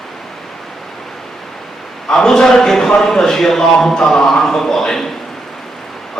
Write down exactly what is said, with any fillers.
আবু যার গিফারী রাদিয়াল্লাহু তাআলা আনহু বলেন,